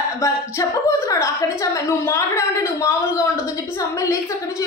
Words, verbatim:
చెప్పబోతున్నాడు. అక్కడి నుంచి అమ్మాయి నువ్వు మాట్లాడావంటే నువ్వు మామూలుగా ఉండదు అని చెప్పేసి అమ్మాయి లేచి అక్కడి నుంచి